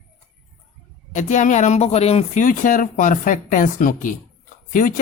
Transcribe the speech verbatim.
এতিয়া আমি আৰম্ভ কৰিম ফিউচাৰ পাৰফেক্ট টেন্স নো কি। ফিউচাৰ